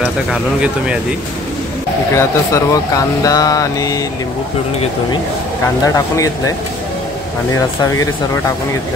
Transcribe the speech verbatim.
आता घालून घेतो मी आधी। इकडे आता सर्व कांदा आणि लिंबू पिळून घेतो मी। कांदा टाकून घेतलाय आणि रस्सा वगैरे सर्व टाकून घेतलाय।